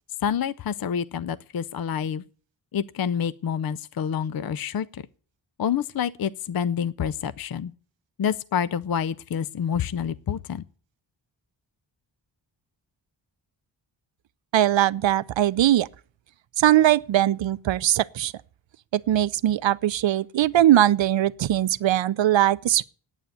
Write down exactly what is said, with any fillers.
Sunlight has a rhythm that feels alive. It can make moments feel longer or shorter, almost like it's bending perception. That's part of why it feels emotionally potent. I love that idea. Sunlight bending perception. It makes me appreciate even mundane routines when the light is